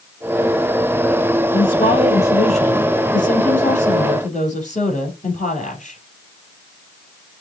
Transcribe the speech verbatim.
When swallowed in solution, the symptoms are similar to those of soda and potash.